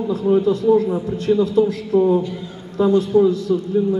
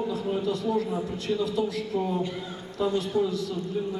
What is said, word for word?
Но это сложно. Причина в том, что там используется длинный